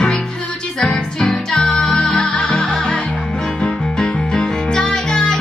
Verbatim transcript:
freak who deserves to die.